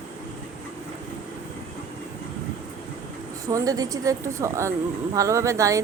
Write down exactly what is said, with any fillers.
সন্ধে দিচ্ছি তো একটু ভালোভাবে দাঁড়িয়ে